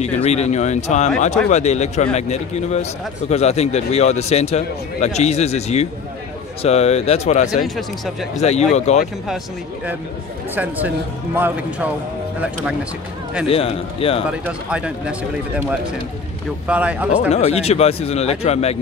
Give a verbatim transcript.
You can read it in your own time. I talk about the electromagnetic universe because I think that we are the center, like Jesus is you. So that's what I say. It's an interesting subject. Is that you I, are God? I can personally um, sense and mildly control electromagnetic energy. Yeah, yeah. But it does. I don't necessarily believe it then works in. Your, but I understand. Oh no, each of us is an electromagnetic.